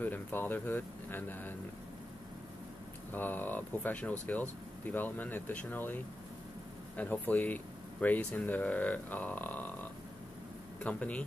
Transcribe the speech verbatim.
and fatherhood, and then uh, professional skills development additionally, and hopefully raise in the uh, company